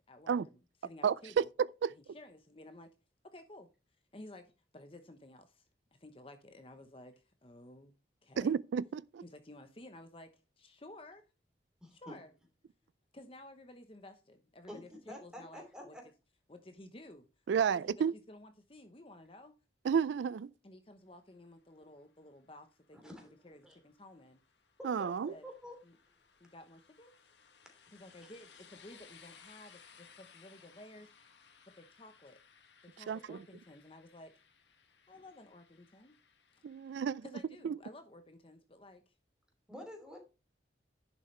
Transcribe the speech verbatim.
at work oh. and sitting at okay. a table. And he's sharing this with me, and I'm like, okay, cool. And he's like, but I did something else. I think you'll like it. And I was like, okay. He was like, do you want to see? And I was like, sure, sure. Because now everybody's invested. Everybody at the table is now like, what did, what did he do? Right. He's going to want to see. We want to know. And he comes walking in with the little the little box that they give you to carry the chickens home in. Oh. You, you got more chickens? He's like, I did. It's a breed that we don't have. It's just such really good layers, but they're chocolate. They're chocolate Orpingtons. And I was like, I love an Orpington. Because I do. I love Orpingtons, but like. What is, what?